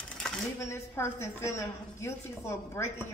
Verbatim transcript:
leaving this person feeling guilty for breaking your